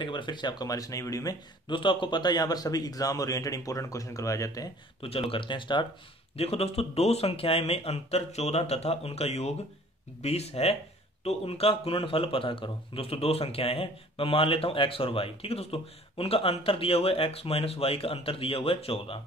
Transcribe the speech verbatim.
एक बार फिर से आपका हमारी इस नई वीडियो में। दोस्तों आपको पता है यहाँ पर सभी एग्जाम ओरिएंटेड इंपॉर्टेंट क्वेश्चन करवाए जाते हैं, तो चलो करते हैं स्टार्ट। देखो दोस्तों, दो संख्याएं में अंतर चौदह तथा उनका योग बीस है, तो उनका गुणनफल पता करो। दोस्तों दो संख्याएं हैं, मैं मान लेता हूं एक्स और वाई, ठीक है दोस्तों। उनका अंतर दिया हुआ है एक्स माइनस वाई का अंतर दिया हुआ है चौदह।